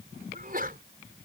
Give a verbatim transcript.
(no speech)